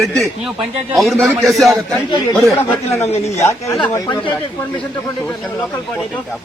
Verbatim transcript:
ರೆಡ್ಡಿ ಅವ್ರ ಮೇಲೆ ಕೇಸೇ ಆಗುತ್ತೆ.